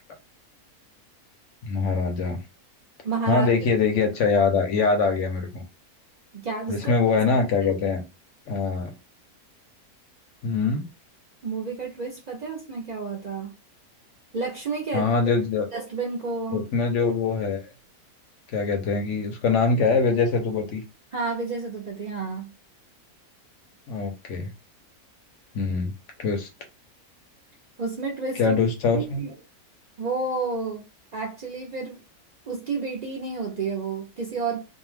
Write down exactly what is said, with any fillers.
महाराजा। तो हाँ महाराजा। देखिए देखिए, अच्छा याद आ याद आ गया मेरे को। याद उसका जिसमें वो है ट्विस्ट ना, क्या पता है? कहते हैं। आ, हम्म। मूवी का ट्विस्ट पता है उसमें क्या हुआ था? लक्ष्मी हाँ, कहती है जो जो- डस्टबिन को। उसमें जो वो है, क्या कहते हैं कि उसका नाम क्या है, विजय सेतुपति। हाँ विजय सेतुपति हाँ। ओके। हम्म। ट्विस्ट। उसमें ट्विस्ट क्या ट्विस्ट था उसमें? वो एक्चुअली फिर उसकी बेटी ही नहीं होती है, वो किसी और